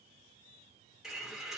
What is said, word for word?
(no speech)